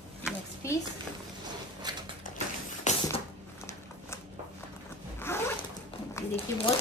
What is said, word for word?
Next piece. देखिए बहुत